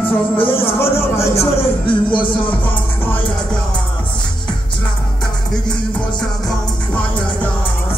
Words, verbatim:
From the vampire, he was a vampire dance. Slap that nigga, he was a vampire dance.